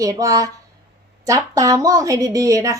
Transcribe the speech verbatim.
เกตว่าจับตามองให้ดีๆนะคะ